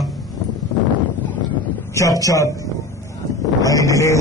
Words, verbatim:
chop chop, I mean,